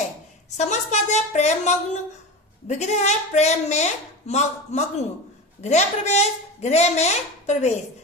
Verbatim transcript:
समझ पाते हैं प्रेम मग्न, विग्रह है प्रेम में मग्न, गृह प्रवेश गृह में प्रवेश,